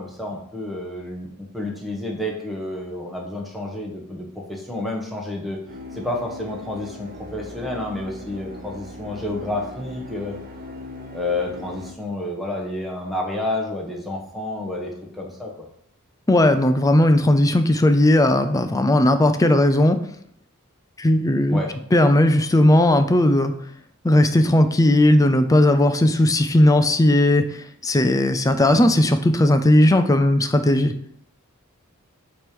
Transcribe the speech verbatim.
Comme ça, on peut, heu, on peut l'utiliser dès qu'on a besoin de changer de de profession ou même changer de c'est pas forcément transition professionnelle, hein, mais aussi, heu, transition géographique, heu heu, transition, heu, voilà, liée à un mariage ou à des enfants ou à des trucs comme ça, quoi. Ouais, donc vraiment une transition qui soit liée à, bah, vraiment à n'importe quelle raison, qui, heu, Ouais. qui te permet justement un peu de rester tranquille, de ne pas avoir ce souci financier. C'est c'est intéressant, c'est surtout très intelligent comme stratégie.